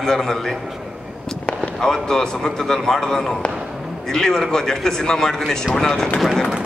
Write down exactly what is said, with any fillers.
ನಲ್ಲಿ ಅವತ್ತು ಸಂಯುಕ್ತದಲ್ಲಿ ಮಾಡೋದನ್ನು ಇಲ್ಲಿವರೆಗೂ ಎಷ್ಟು ಸಿನಿಮಾ ಮಾಡ್ತೀನಿ ಶಿವಣ್ಣ ಜೊತೆ